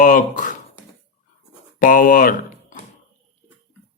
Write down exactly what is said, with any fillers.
work, power,